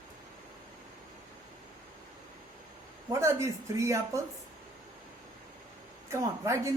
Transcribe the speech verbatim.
What are these three apples? Come on, write in